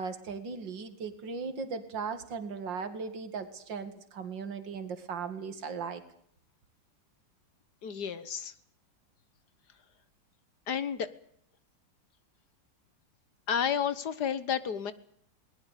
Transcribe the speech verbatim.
uh, steadily, they create the trust and reliability that strengthens community and the families alike. Yes. And I also felt that women